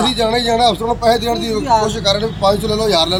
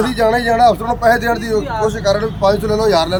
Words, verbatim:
ਅਸੀਂ ਜਾਣਾ ਹੀ ਜਾਣਾ ਅਫਸਰਾਂ ਨੂੰ ਪੈਸੇ ਦੇਣ ਦੀ ਕੋਸ਼ਿਸ਼ ਕਰ ਰਹੇ ਨੇ, ਪੰਜ ਸੌ ਲੈ ਲਓ, ਹਜ਼ਾਰ ਲੈ ਲਓ।